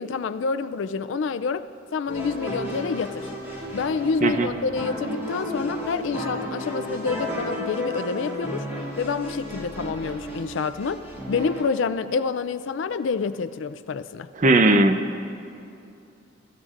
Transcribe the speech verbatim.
Tamam gördüm projeni, onaylıyorum. Sen bana yüz milyon T L yatır. Ben yüz milyon T L yatırdıktan sonra her inşaatın aşamasında devlet bana geri bir ödeme yapıyormuş ve ben bu şekilde tamamlıyormuşum inşaatımı. Benim projemden ev alan insanlar da devlete yatırıyormuş parasını. Hmm.